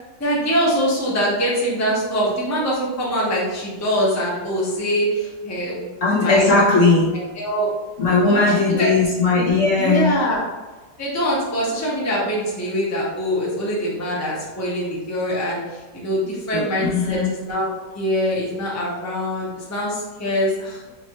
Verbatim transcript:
Yeah, girls also that getting that stuff. The man doesn't come out like she does and oh say hey, And my exactly, my girl my but woman did like this, my yeah. yeah. They don't, but social media paints in a way that oh, it's only the man that's spoiling the girl, and you know, different mindset Mm-hmm. is now here, is now around, is now scarce.